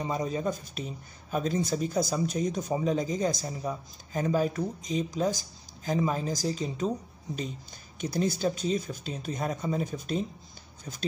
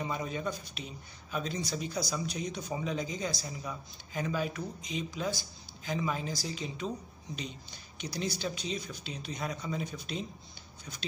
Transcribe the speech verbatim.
हमारा हो जाएगा फिफ्टीन। अगर इन सभी का सम चाहिए तो फॉर्मूला लगेगा एस एन का, N by two A plus N minus एक इंटू डी। कितनी स्टेप चाहिए? फिफ्टीन। तो यहाँ रखा मैंने फिफ्टीन फिफ्टीन